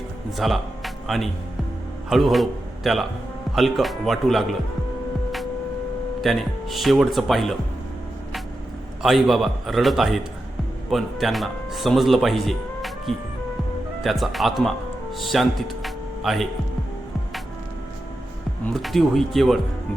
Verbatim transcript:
झाला आणि हळूहळू त्याला हलकं वाटू लागलं. त्याने शेवटचं पाहिलं. आई बाबा रडत आहेत, पण त्यांना समजलं पाहिजे की त्याचा आत्मा शांतीत आहे. मृत्यू ही केवळ